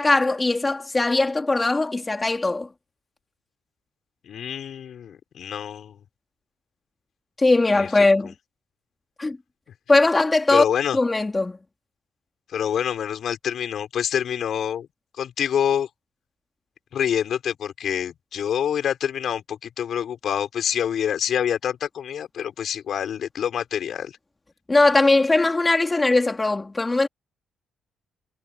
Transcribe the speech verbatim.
cargo y eso se ha abierto por debajo y se ha caído todo. Mm, no, Sí, mira, no sé fue, cómo. fue bastante todo Pero bueno, un momento. pero bueno, menos mal terminó, pues terminó contigo riéndote porque yo hubiera terminado un poquito preocupado, pues si hubiera, si había tanta comida, pero pues igual es lo material. No, también fue más una risa nerviosa, pero fue un momento